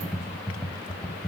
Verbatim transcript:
(no speech)